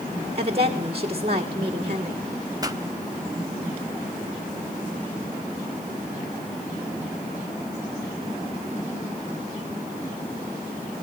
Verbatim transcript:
Evidently, she disliked meeting Henry.